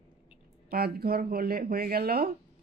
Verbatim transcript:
পাঁচ ঘর হলে হয়ে গেল।